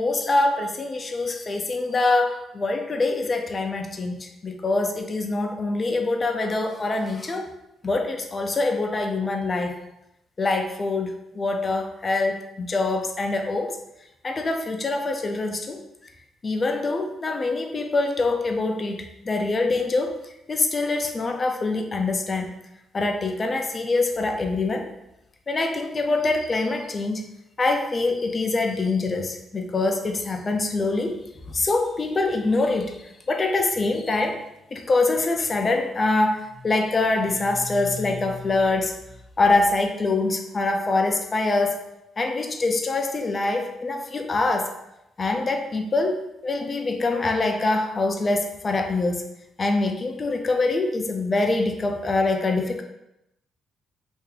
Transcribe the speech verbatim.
Most uh, pressing issues facing the world today is a climate change because it is not only about a weather or a nature, but it's also about a human life like food, water, health, jobs, and hopes, and to the future of our children too. Even though the many people talk about it, the real danger is still it's not a fully understand or are taken as serious for a everyone. When I think about that climate change, I feel it is a dangerous because it's happened slowly, so people ignore it. But at the same time, it causes a sudden, uh, like uh, disasters, like a floods or a cyclones or a forest fires, and which destroys the life in a few hours, and that people will be become uh, like a houseless for a years, and making to recovery is very dic- uh, like a difficult.